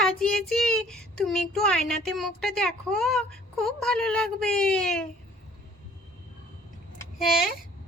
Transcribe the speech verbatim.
সাজিয়েছি, তুমি একটু আয়নাতে মুখটা দেখো, খুব ভালো লাগবে। হ্যাঁ।